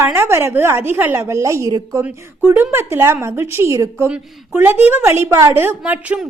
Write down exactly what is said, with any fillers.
பணவரவு அதிக லெவல்ல இருக்கும். குடும்பத்துல மகிழ்ச்சி இருக்கும். குலதெய்வ வழிபாடு மற்றும்